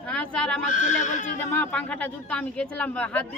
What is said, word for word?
হ্যাঁ স্যার, আমার ছেলে বলছে যে মা পাংখাটা জুড়তে, আমি গেছিলাম হাত